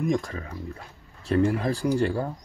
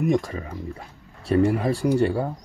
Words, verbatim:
역할을 합니다. 계면 활성제가